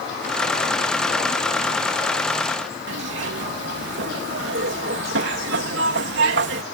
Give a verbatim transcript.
(no speech)